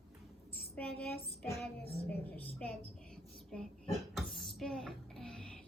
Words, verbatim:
Spread it, spread it, spread it, spread it, spread it, spread it.